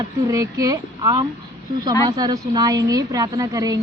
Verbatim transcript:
रख के हम सुसमाचार सुनाएंगे, प्रार्थना करेंगे।